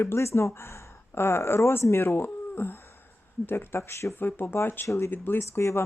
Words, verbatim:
Приблизно розміру, так, так, щоб ви побачили, відблискує вам